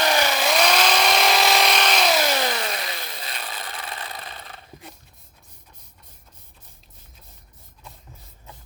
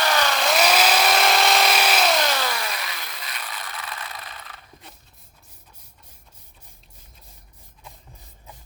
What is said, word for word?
(no speech)